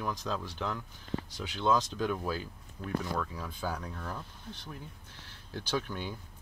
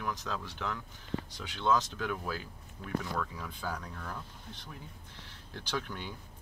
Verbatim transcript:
once that was done. So she lost a bit of weight. We've been working on fattening her up. Hi, sweetie. It took me